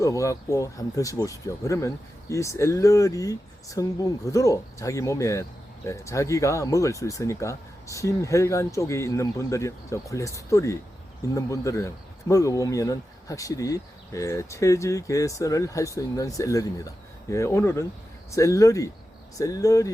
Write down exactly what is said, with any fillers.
넘어갖고 한번 드셔보십시오. 그러면 이 샐러리 성분 그대로 자기 몸에 네, 자기가 먹을 수 있으니까 심혈관 쪽에 있는 분들이 저 콜레스테롤이 있는 분들은 먹어보면은 확실히 예, 체질 개선을 할 수 있는 샐러리입니다. 예, 오늘은 샐러리 샐러리